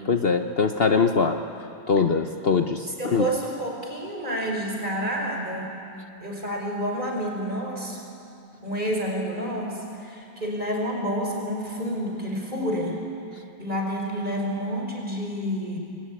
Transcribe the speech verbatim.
Pois é, então estaremos lá. Todas, todes. Se eu fosse um pouquinho mais descarada, eu faria igual um amigo nosso, um ex-amigo nosso, que ele leva uma bolsa com fundo, que ele fura, e lá dentro ele leva um monte de